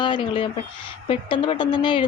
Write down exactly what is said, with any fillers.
കാര്യങ്ങൾ ഞാൻ പെട്ടെന്ന് പെട്ടെന്ന് തന്നെ എഴുതി